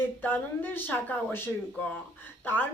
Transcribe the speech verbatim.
নিত্যানন্দের শাখা অসংখ্য, তার